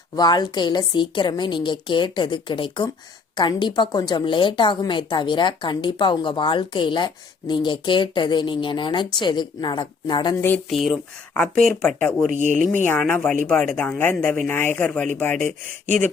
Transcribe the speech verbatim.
வாழ்க்கையில சீக்கிரமே நீங்க கேட்டது கிடைக்கும். கண்டிப்பா கொஞ்சம் லேட் ஆகுமே தவிர கண்டிப்பா உங்க வாழ்க்கையில நீங்க கேட்டது நீங்க நினைச்சது நட நடந்தே தீரும். அப்பேற்பட்ட ஒரு எளிமையான வழிபாடு தாங்க இந்த விநாயகர் வழிபாடு. இது